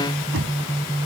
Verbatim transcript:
(no speech)